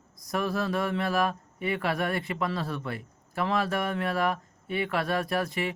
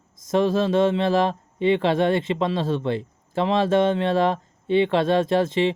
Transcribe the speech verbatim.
सर्वसाधारण दरात मिळाला एक हजार एकशे पन्नास रुपये. कमाल दरात मिळाला एक हजार चारशे